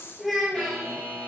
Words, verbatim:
Snowman.